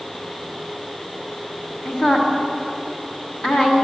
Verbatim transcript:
I thought I